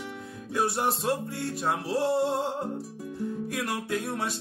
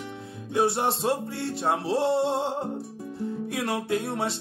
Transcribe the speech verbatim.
Eu já sofri de amor e não tenho mais